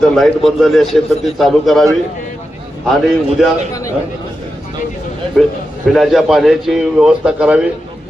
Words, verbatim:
Light बंद झाली असेल तर ती चालू करावी आणि उद्या पिण्याच्या पाण्याची व्यवस्था करावी।